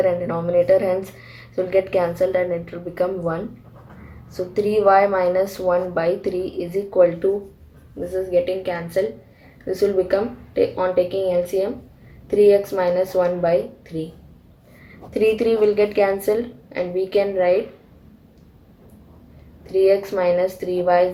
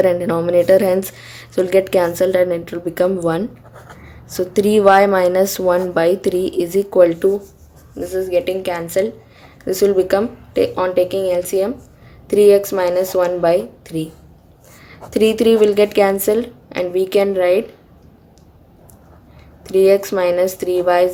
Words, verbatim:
and denominator, hence it will get cancelled and it will become one. So three y minus one by three is equal to, this is getting cancelled, this will become, on taking L C M, three x minus one by three. three, three will get cancelled and we can write three x minus three y